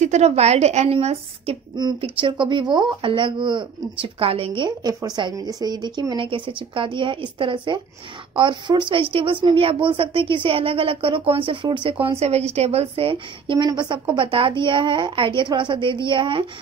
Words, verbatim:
इसी तरह wild animals के पिक्चर को भी वो अलग चिपका लेंगे ए फोर साइज में। जैसे ये देखिए मैंने कैसे चिपका दिया है इस तरह से। और फ्रूट्स वेजिटेबल्स में भी आप बोल सकते हैं कि इसे अलग अलग करो, कौन से फ्रूट्स है कौन से वेजिटेबल्स है। ये मैंने बस आपको बता दिया है, आइडिया थोड़ा सा दे दिया है।